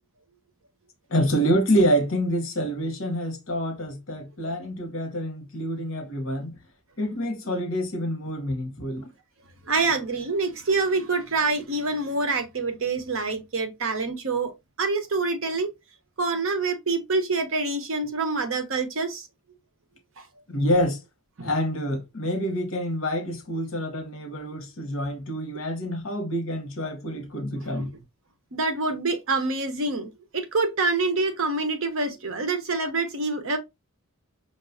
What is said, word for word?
Absolutely. I think this celebration has taught us that planning together, including everyone, it makes holidays even more meaningful. I agree. Next year we could try even more activities like a talent show or a storytelling corner where people share traditions from other cultures. Yes, and uh, maybe we can invite schools or other neighborhoods to join too. Imagine how big and joyful it could become. That would be amazing. It could turn into a community festival that celebrates ev-